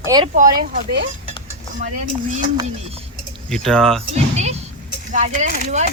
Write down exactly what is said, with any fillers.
এরপরে হবে আমাদের মেন জিনিস, এটা গাজরের হালুয়া।